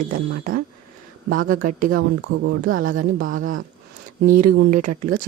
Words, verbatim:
అన్నమాట. బాగా గట్టిగా వండుకోకూడదు, అలాగని బాగా నీరు ఉండేటట్లుగా